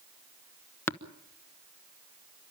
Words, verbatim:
(no speech)